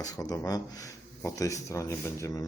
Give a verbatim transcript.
schodowa. Po tej stronie będziemy